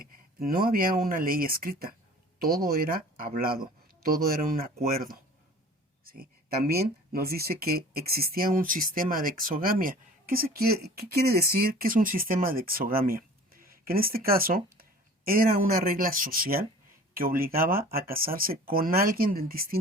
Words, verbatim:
no había una ley escrita, todo era hablado, todo era un acuerdo, ¿sí? También nos dice que existía un sistema de exogamia. ¿Qué, se quiere, ¿Qué quiere decir que es un sistema de exogamia? Que en este caso era una regla social que obligaba a casarse con alguien de distinto